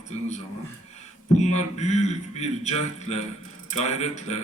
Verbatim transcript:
baktığınız zaman bunlar büyük bir cehdle, gayretle